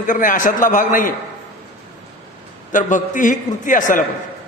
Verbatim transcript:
करणे अशातला भाग नाहीये. तर भक्ती ही कृती असायला पाहिजे.